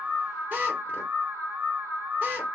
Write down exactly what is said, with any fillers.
(no speech)